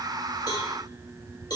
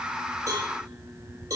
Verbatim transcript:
(no speech)